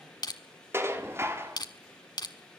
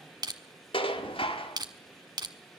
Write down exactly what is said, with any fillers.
(no speech)